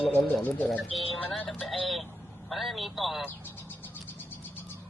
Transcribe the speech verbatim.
รถเหลือรุ่นเดียวกันมันน่าจะเป็นไอ้มันน่าจะมีกล่อง